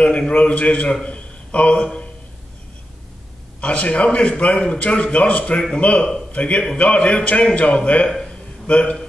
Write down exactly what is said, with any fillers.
burning roses or, or I said, I'm just bringing them to church. God'll straighten them up. If they get with God, He'll change all that. But